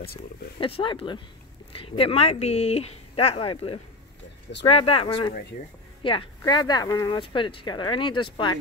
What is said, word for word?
That's a little bit. It's light blue. It might be that light blue. Yeah, grab one, that one. This one right here? Yeah, grab that one and let's put it together. I need this black.